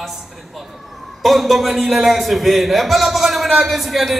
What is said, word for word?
Tondo Manila lang si Vin. Eh, palapakan naman natin si Kennedy.